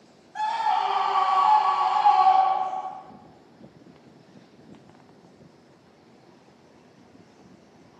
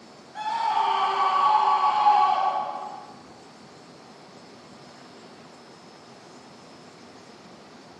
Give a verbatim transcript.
(no speech)